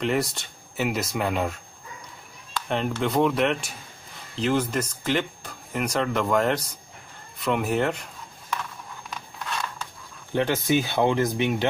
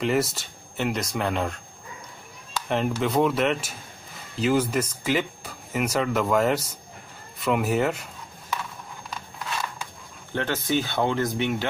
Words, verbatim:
placed in this manner, and before that use this clip, insert the wires from here. Let us see how it is being done.